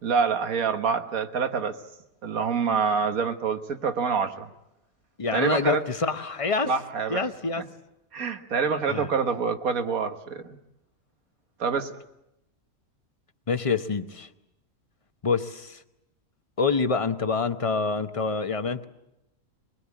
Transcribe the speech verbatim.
لا لا هي أربعة ثلاثة بس اللي هم زي ما أنت قلت ستة وثمانية وعشرة. يعني أنا تقريبا إجابتي خدت صح. يس صح يا باشا. يس يس. تقريبا خدتها في كواد ديفوار. طب اسأل. ماشي يا سيدي، بص قول لي بقى انت بقى انت انت يعني انت